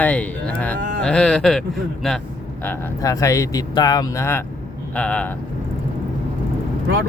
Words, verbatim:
ใช่นะฮะเออนะอ่าถ้าใครติดตามนะฮะอ่ารอ